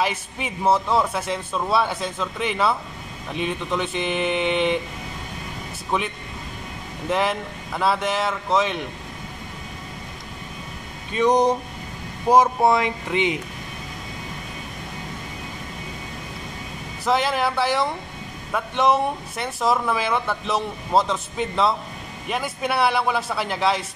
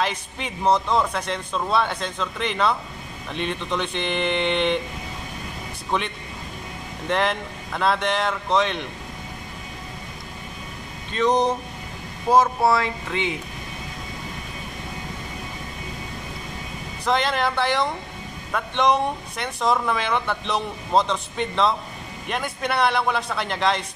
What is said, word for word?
high speed motor sa sensor one, uh, sensor three, no? Nalilito tuloy si si kulit. And then another coil Q four point three. So ayan, meron tayong tatlong sensor na meron tatlong motor speed, no? Yan is pinangalan ko lang sa kanya, guys.